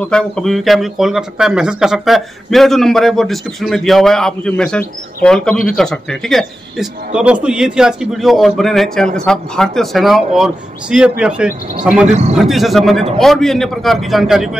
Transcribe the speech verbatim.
होता है वो कभी भी क्या मुझे कॉल कर सकता है, मैसेज कर सकता है। मेरा जो नंबर है वो डिस्क्रिप्शन में दिया हुआ है, आप मुझे मैसेज कॉल कभी भी कर सकते हैं, ठीक है। इस तो दोस्तों ये थी आज की वीडियो, और बने रहे चैनल के साथ। भारतीय सेना और सी ए पी एफ से संबंधित, भर्ती से संबंधित और भी अन्य प्रकार की जानकारी को